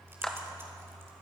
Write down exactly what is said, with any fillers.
(no speech)